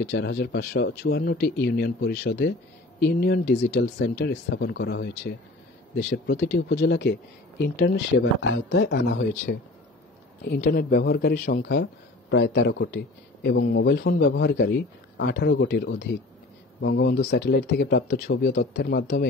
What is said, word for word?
চার হাজার পাঁচশো চুয়ান্নটি ইউনিয়ন পরিষদে ইউনিয়ন ডিজিটাল সেন্টার স্থাপন করা হয়েছে। দেশের প্রতিটি উপজেলাকে ইন্টারনেট সেবার আওতায় আনা হয়েছে। ইন্টারনেট ব্যবহারকারীর সংখ্যা প্রায় তেরো কোটি এবং মোবাইল ফোন ব্যবহারকারী আঠারো কোটির অধিক। বঙ্গবন্ধু স্যাটেলাইট থেকে প্রাপ্ত ছবি ও তথ্যের মাধ্যমে